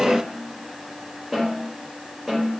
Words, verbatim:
(no speech)